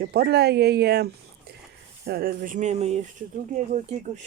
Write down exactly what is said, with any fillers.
Podleję je. Zaraz weźmiemy jeszcze drugiego jakiegoś